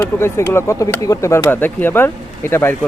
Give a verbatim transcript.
এগুলো কত বিক্রি করতে পারবা দেখি আবার এটা বাইর